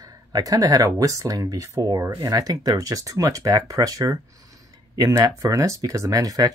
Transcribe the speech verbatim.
I kind of had a whistling before, and I think there was just too much back pressure in that furnace because the manufacturer